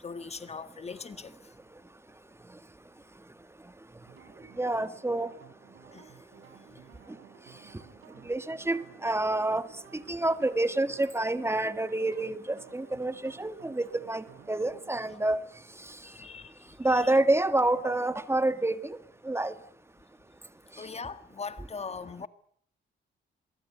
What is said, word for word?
donation of relationship. Yeah, so relationship. Uh, speaking of relationship, I had a really interesting conversation with my cousins and uh, the other day about uh, her dating life. Oh yeah, what um,